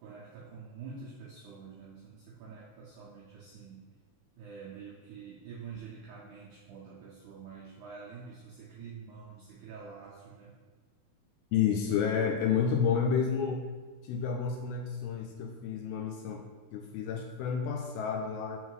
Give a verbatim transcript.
conecta com muitas pessoas, né? Você não se conecta somente assim, é, meio que evangelicamente com outra pessoa, mas vai além disso, você cria irmãos, você cria laços, né? Isso, é, é muito bom. Eu mesmo tive algumas conexões que eu fiz numa missão que eu fiz, acho que foi ano passado lá.